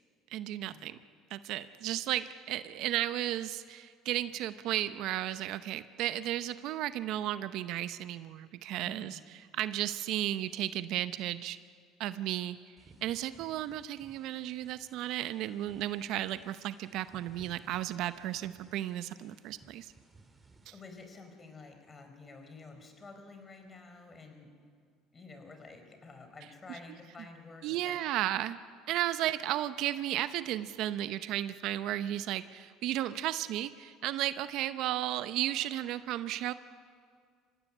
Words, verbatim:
and do nothing. That's it. Just like, a- and I was getting to a point where I was like, okay, th- there's a point where I can no longer be nice anymore because I'm just seeing you take advantage of me. And it's like, oh, well, I'm not taking advantage of you. That's not it. And then they would try to like reflect it back onto me, like I was a bad person for bringing this up in the first place. Was it something like, um, you know, you know, I'm struggling right now, and you know, or like uh, I'm trying to find work, like, Yeah. And I was like, oh, well, give me evidence then that you're trying to find work. And he's like, well, you don't trust me. I'm like, okay, well, you should have no problem show